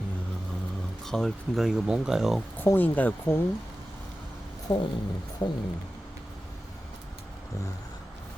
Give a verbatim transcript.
어, 가을 풍경 이거 뭔가요? 콩인가요? 콩? 콩, 콩. 어,